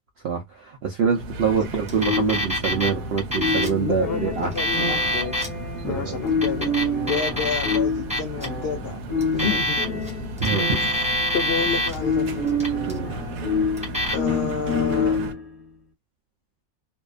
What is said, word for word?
صح. بس في ناس بتتلخبط كده بتقول محمد بن سلمان، محمد بن سلمان ده ولي العهد. يا باشا حجاج حجاج الله يتكلم جدع. طب أقول لك حاجة تانية. آه